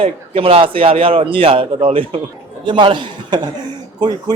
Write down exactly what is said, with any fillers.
ကင်မရာဆရာတွေကတော့ညှိရတယ်တော်တော်လေးပြင်ပါလေခွေခွေ